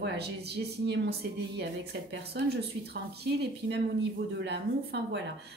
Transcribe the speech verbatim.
Voilà, j'ai signé mon C D I avec cette personne, je suis tranquille, et puis même au niveau de l'amour, enfin voilà.